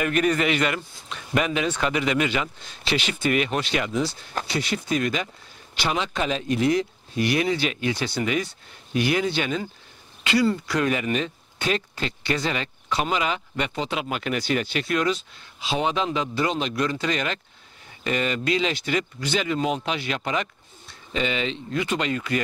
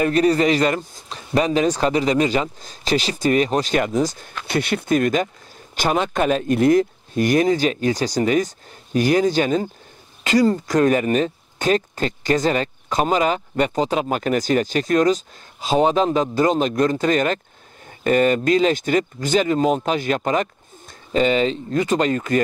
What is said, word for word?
Sevgili izleyicilerim, ben Deniz Kadir Demircan. Keşif T V'ye hoş geldiniz. Keşif T V'de Çanakkale ili Yenice ilçesindeyiz. Yenice'nin tüm köylerini tek tek gezerek kamera ve fotoğraf makinesiyle çekiyoruz. Havadan da drone ile görüntüleyerek e, birleştirip güzel bir montaj yaparak e, YouTube'a yükleyeceğiz.